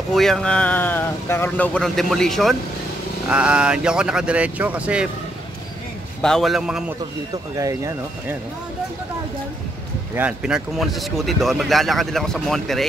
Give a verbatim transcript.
Kuyang uh, kakaroon daw po ng demolition. Uh, hindi ako nakadiretso kasi bawal ang mga motor dito kagaya niya, no? Ayan, no? Ayan, pinark ko muna sa scooty doon. Maglalakad din ako sa Monterey.